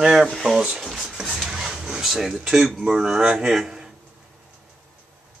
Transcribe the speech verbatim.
there because, let's say, the tube burner right here